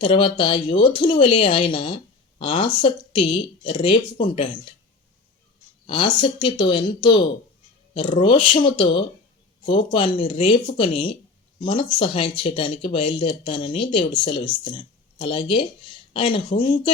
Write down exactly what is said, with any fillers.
తర్వాత యోధుల వలె ఆయన ఆసక్తి రేపుకుంటాడు. ఆసక్తితో ఎంతో రోషముతో కోపాన్ని రేపుకొని మనకు సహాయం చేయడానికి బయలుదేరుతానని దేవుడు సెలవిస్తున్నాడు. అలాగే ఆయన హుంక